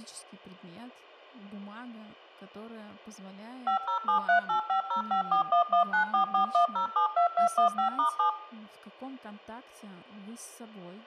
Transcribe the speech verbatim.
физический предмет, бумага, которая позволяет вам, не миру, вам лично осознать, в каком контакте вы с собой,